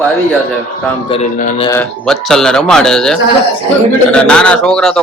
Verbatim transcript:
આવી જશે કામ કરીને અને વત્સલ ને રમાડે છે અને નાના છોકરા તો